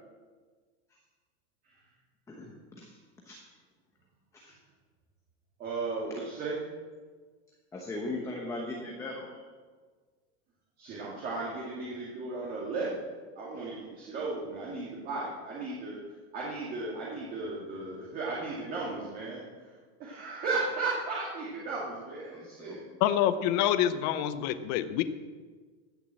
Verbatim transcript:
Uh, what you say? I said, when you thinking about getting it better? Shit, I'm trying to get the niggas to do it on the eleventh. I want to get this shit over with. I need the like. I need the. I need the. I need the. The. I need the numbers, man. I need the numbers, man. Shit. I don't know if you know this, Bones, but but we